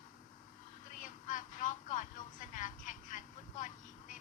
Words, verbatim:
เตรียมความพร้อมก่อนลงสนามแข่งขันฟุตบอลหญิงใน